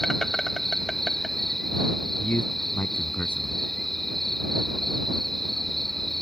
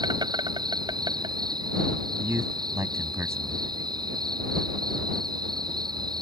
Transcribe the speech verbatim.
Youth liked him personally.